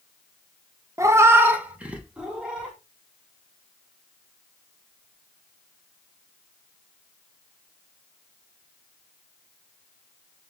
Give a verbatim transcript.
(no speech)